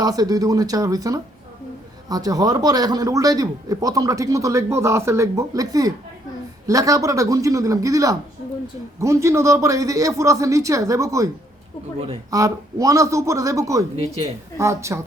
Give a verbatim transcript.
আছে দুই দুগুণে চার হয়েছে না? আচ্ছা, হওয়ার পরে এখন এটা উল্টাই দিব। এই প্রথমটা ঠিক মতো লিখবো, যা আছে লিখবো, লিখছি। লেখার পরে একটা গুণ চিহ্ন দিলাম। কি দিলাম? গুণ চিহ্ন দেওয়ার পরে এই যে এ ফোর আছে নিচে, যাবো কই? আর ওয়ান আছে উপরে, যাবো কই? নিচে। আচ্ছা,